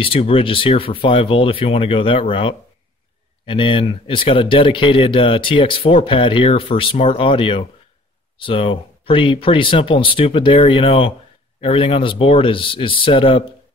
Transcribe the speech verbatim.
these two bridges here for five volt if you want to go that route. And then it's got a dedicated uh, T X four pad here for smart audio. So pretty pretty simple and stupid there. You know, everything on this board is is set up